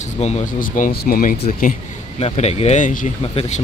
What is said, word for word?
Os bons, os bons momentos aqui na Praia Grande, uma coisa que chama